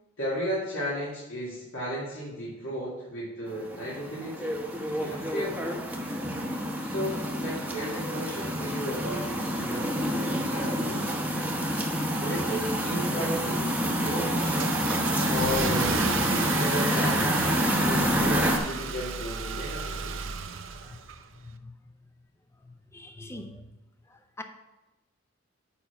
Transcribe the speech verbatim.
The real challenge is balancing the growth with the reliability. Have you ever so have you ever questioned whether uh, you know reliability is one of the goals or whether reliability just won't be there? See,